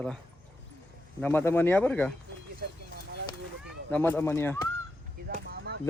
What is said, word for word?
चला दमादमानी या बरं का, दमादमानी या.